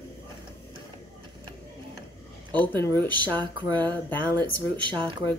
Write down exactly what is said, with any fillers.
open root chakra, balance root chakra,